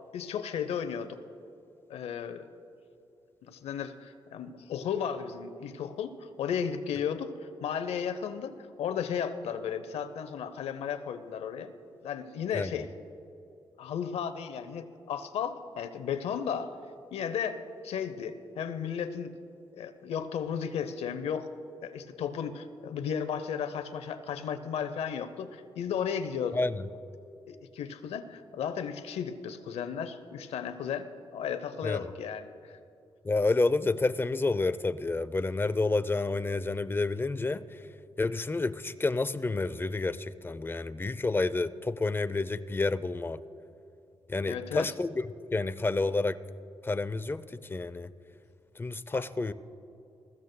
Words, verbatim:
Biz çok şeyde oynuyorduk. Ee, nasıl denir? Yani okul vardı bizim, ilkokul. Oraya gidip geliyorduk. Mahalleye yakındı. Orada şey yaptılar böyle. Bir saatten sonra kalem malem koydular oraya. Yani yine Evet. şey halı saha değil yani. Yine asfalt, evet, beton da yine de şeydi. Hem milletin e, yok topunuzu keseceğim, yok e, işte topun bu diğer maçlara kaçma şa- kaçma ihtimali falan yoktu. Biz de oraya gidiyorduk. Aynen. iki üç kuzen. Zaten üç kişiydik biz kuzenler. Üç tane kuzen. Öyle takılıyorduk Evet. yani. Ya öyle olunca tertemiz oluyor tabii ya. Böyle nerede olacağını, oynayacağını bilebilince. Ya düşününce küçükken nasıl bir mevzuydu gerçekten bu yani. Büyük olaydı top oynayabilecek bir yer bulmak. Yani Evet, taş evet. koyuyorduk yani kale olarak kalemiz yoktu ki yani. Dümdüz taş koyup.